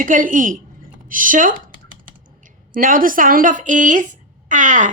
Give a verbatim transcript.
E. Sh. Now the sound of A is A.